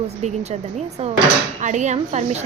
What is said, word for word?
బిగించొద్దని. So అడిగాం permission.